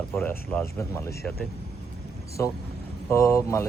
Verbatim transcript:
তারপরে আসলে আসবেন মালয়েশিয়াতে। So Malaysia